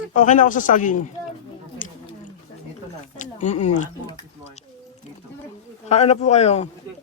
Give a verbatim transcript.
Okay na ako sa saging. Mm-mm. Kain na po kayo.